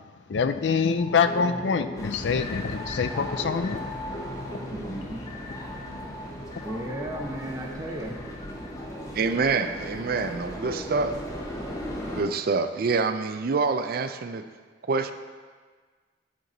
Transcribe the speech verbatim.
Get everything back on point and stay and stay focused on it. Yeah, man, I tell you. Amen. Amen. Good stuff. Good stuff. Yeah, I mean, you all are answering the question